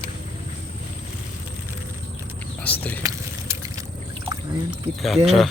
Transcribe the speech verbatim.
আস্তে